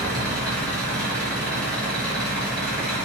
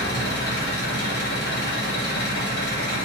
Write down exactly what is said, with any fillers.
(no speech)